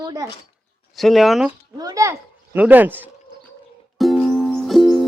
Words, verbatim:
Noodles શું લેવાનું? Noodles noodles